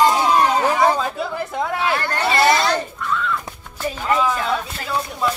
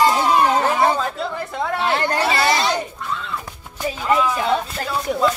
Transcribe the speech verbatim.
Ngoài trước lấy sữa đây. Đi lấy sữa.